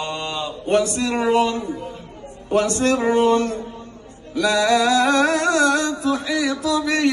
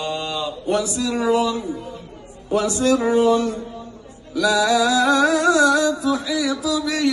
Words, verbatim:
وسر وسر لا تحيط به